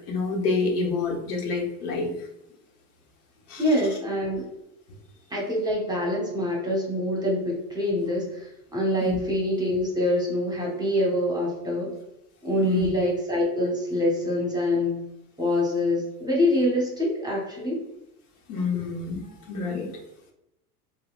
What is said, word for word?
you know they evolve just like life. Yes, and I think like balance matters more than victory in this. Unlike Mm. fairy tales, there's no happy ever after, only Mm. like cycles, lessons, and pauses. Very realistic, actually. Mm. Right.